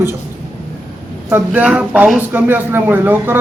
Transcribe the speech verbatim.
शकतो. सध्या पाऊस कमी असल्यामुळे लवकर